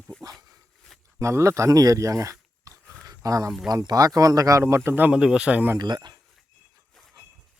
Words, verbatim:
நல்ல தண்ணி ஏரியாங்க. ஆனால் நம்ம வந்து பார்க்க வந்த காடு மட்டும்தான் வந்து விவசாயம் பண்ணல.